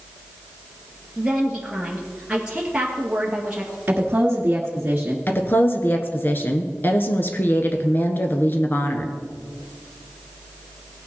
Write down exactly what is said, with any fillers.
Then, he cried, I take back the word by which I... At the close of the exposition, at the close of the exposition, Edison was created a commander of the Legion of Honor.